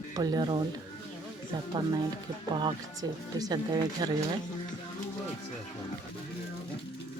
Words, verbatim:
поліроль для панельки по акції п'ятдесят дев'ять гривень.